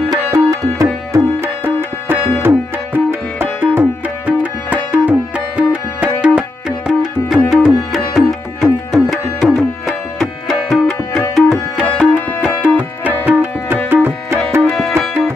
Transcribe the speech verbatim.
(no speech)